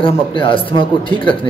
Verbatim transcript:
हम अपने अस्थमा को ठीक रखने